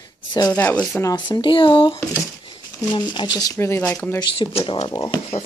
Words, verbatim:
So that was an awesome deal. And I'm, I just really like them. They're super adorable for